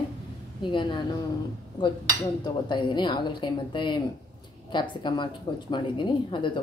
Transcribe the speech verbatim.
ಈಗ ನಾನು ಗೊಜ್ಜು ಒಂದು ತೊಗೋತಾ ಇದ್ದೀನಿ. ಹಾಗಲಕಾಯಿ ಮತ್ತು ಕ್ಯಾಪ್ಸಿಕಮ್ ಹಾಕಿ ಗೊಜ್ಜು ಮಾಡಿದ್ದೀನಿ, ಅದು